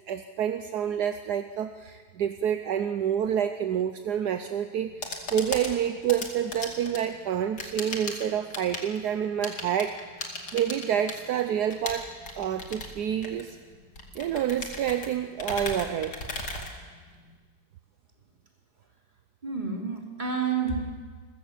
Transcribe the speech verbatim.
expand sound less like a defeat and more like emotional maturity. Maybe I need to accept the thing I can't change instead of fighting them in my head. Maybe that's the real part uh, to peace. And honestly, I think uh, you're right. Hmm. And